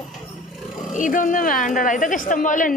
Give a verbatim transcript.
ഇതൊന്നും വേണ്ടടാ, ഇതൊക്കെ ഇഷ്ടം പോലെ